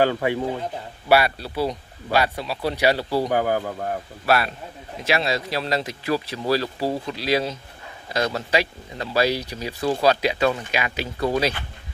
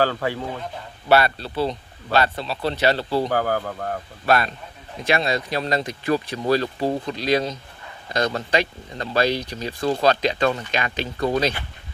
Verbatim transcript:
phơi môi bạt lục pù bạt xong mà con chén lục pù bạt chắc ở nhom năng thì chuột chỉ môi lục pù khụt liêng ở bản tích nằm bay chụp hiệp xua quạt tiệt tông là ca tinh cố này